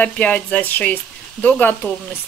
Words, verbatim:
за пять, за шесть до готовности.